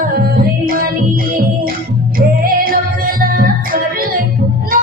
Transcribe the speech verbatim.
मानिए